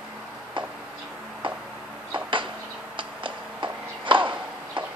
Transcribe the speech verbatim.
(no speech)